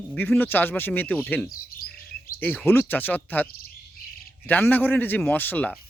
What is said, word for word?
বিভিন্ন চাষবাসে মেতে ওঠেন। এই হলুদ চাষ অর্থাৎ রান্নাঘরের যে মশলা